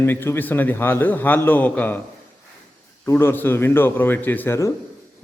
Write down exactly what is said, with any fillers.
మీకు చూపిస్తున్నది హాల్. హాల్లో ఒక టూ డోర్స్ విండో ప్రొవైడ్ చేశారు.